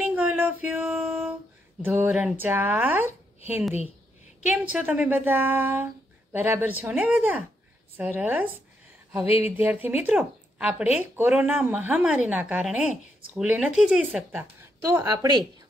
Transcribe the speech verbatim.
all of you. ધોરણ ચાર હિન્દી. કેમ છો તમે બધા? બરાબર છો ને બધા? સરસ. હવે વિદ્યાર્થી મિત્રો, આપણે કોરોના મહામારીના કારણે સ્કૂલે નથી જઈ શકતા, તો આપણે